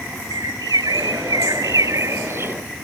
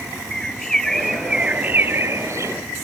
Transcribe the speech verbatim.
(no speech)